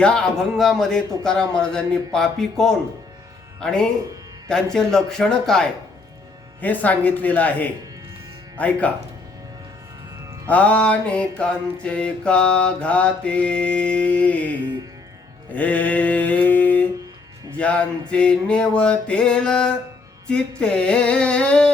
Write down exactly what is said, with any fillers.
या अभंगामध्ये तुकाराम महाराजांनी पापी कोण आणि त्यांचे लक्षण काय हे सांगितलेलं आहे. ऐका. अनेकांचे का घाते हे ज्यांचे नेवतेल चित्ते